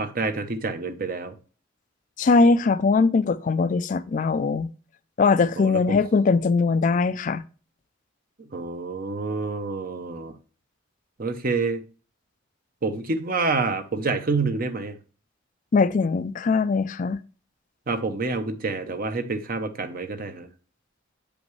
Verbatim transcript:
พักได้ทั้งที่จ่ายเงินไปแล้วใช่ค่ะเพราะว่ามันเป็นกฎของบริษัทเราเราอาจจะคืนเงินอ๋อแล้วผมให้คุณเต็มจำนวนได้ค่ะอ๋อโอเคผมคิดว่าผมจ่ายครึ่งหนึ่งได้ไหมหมายถึงค่าอะไรคะอ่าผมไม่เอากุญแจแต่ว่าให้เป็นค่าประกันไว้ก็ได้ฮะ